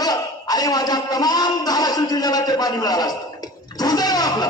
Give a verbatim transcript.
आणि माझ्या तमाम धाराशिव जिल्ह्याला ते पाणी मिळालं असतं. दुर्दैव आपलं